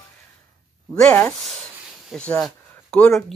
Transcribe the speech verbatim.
This is a good